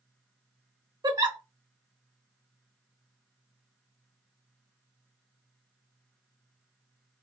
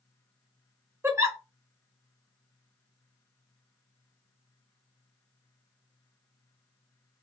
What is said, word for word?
(no speech)